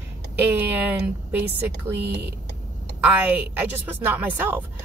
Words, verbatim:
and basically I I just was not myself.